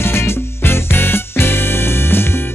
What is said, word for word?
(no speech)